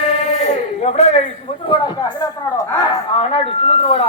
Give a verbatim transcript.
ఎప్పుడో విష్ణుమూర్తి కూడా అక్కడ అసలు వస్తున్నాడు ఆనాడు విష్ణుమూర్తి కూడా